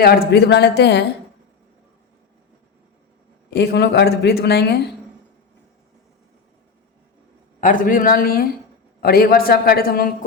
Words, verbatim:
अर्धवृत्त बना लेते हैं। एक हम लोग अर्धवृत्त बनाएंगे, अर्धवृत्त बना लिए और एक बार चाप काटे तो हम लोग